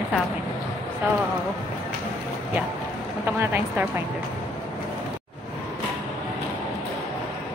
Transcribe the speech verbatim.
sa akin. So, yeah. Punta muna tayong Star Finder.